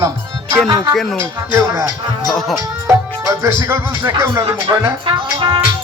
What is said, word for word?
কেন কেন কেউ না বেশি গল্প কেউ না তো মুখ হয় না